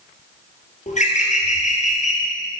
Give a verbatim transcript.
(no speech)